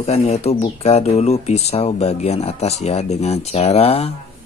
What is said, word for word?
Yaitu buka dulu pisau bagian atas ya, dengan cara